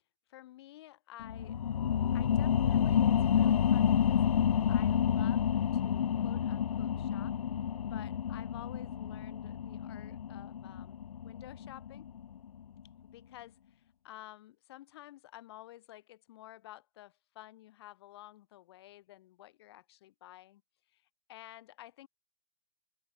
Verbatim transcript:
For me, I I definitely it's really funny 'cause I love to quote, unquote "shop," but I've always learned the art of, um, window shopping because, um, sometimes I'm always like, it's more about the fun you have along the way than what you're actually buying, and I think